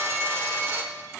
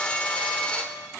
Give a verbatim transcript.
(no speech)